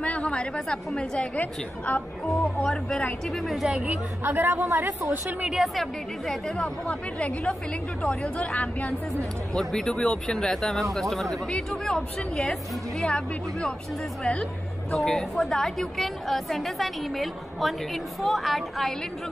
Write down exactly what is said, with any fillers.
मैं हमारे पास आपको मिल जाएंगे, आपको और वैरायटी भी मिल जाएगी। अगर आप हमारे सोशल मीडिया से अपडेटेड रहते हैं तो आपको वहाँ पे रेगुलर फिलिंग ट्यूटोरियल्स और एम्बियंसेस मिल जाएंगे। और बी टू बी ऑप्शन रहता है मैम कस्टमर के पास? B to be option, yes, we have B to be options as well. So okay. for that you can uh, send us an email on okay. info at island room